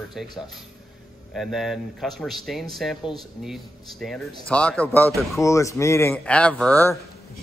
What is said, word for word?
it takes us. And then customer stain samples need standards. Talk about the coolest meeting ever.